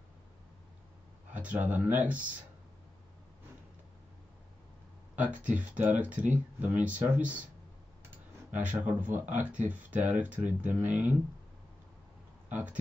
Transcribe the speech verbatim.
waxaad tirahdaa next active directory domain service meesha ka dhufo active directory domain active